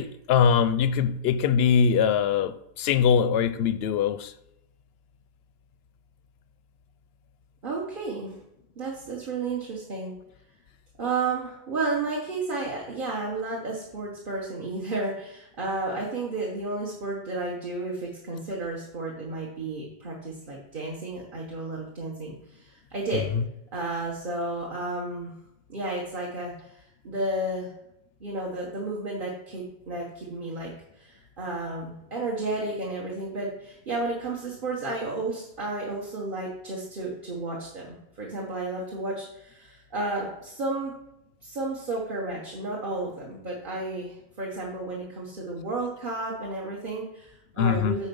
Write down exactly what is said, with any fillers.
Um, you could it can be uh, single or it can be duos. Okay, that's that's really interesting. Um, well, in my case, I yeah, I'm not a sports person either. Uh, I think the the only sport that I do, if it's considered a sport, it might be practice like dancing. I do a lot of dancing. I did. Hmm. Uh, so um, yeah, it's like a the you know the the movement that keep that keep me like um energetic and everything. But yeah, when it comes to sports, I also I also like just to to watch them. For example, I love to watch uh, some some soccer match, not all of them, but I, for example, when it comes to the World Cup and everything, I Hmm. really